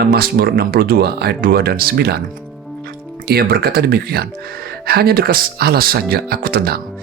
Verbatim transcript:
Mazmur enam puluh dua ayat dua dan sembilan. Ia berkata demikian, hanya dekat Allah saja aku tenang,